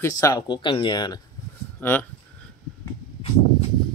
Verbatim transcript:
cái sao của căn nhà này. À.